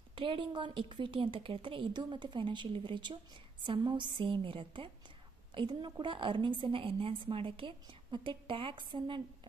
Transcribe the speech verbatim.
Trading on equity ಅಂತ ಕೇಳ್ತಾರೆ, ಇದು ಮತ್ತು ಫೈನಾನ್ಷಿಯಲ್ ಲಿವರೇಜು ಸಮ್ ಸೇಮ್ ಇರುತ್ತೆ. ಇದನ್ನು ಕೂಡ ಅರ್ನಿಂಗ್ಸನ್ನು ಎನ್ಹ್ಯಾನ್ಸ್ ಮಾಡೋಕ್ಕೆ ಮತ್ತು ಟ್ಯಾಕ್ಸನ್ನು